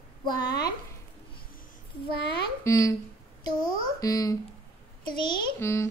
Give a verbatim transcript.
One, one, mm. two, mm. three, mm.